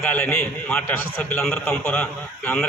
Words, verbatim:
జరగాలని మా ట్రస్ట్ సభ్యులందరూ తంపురా అందరూ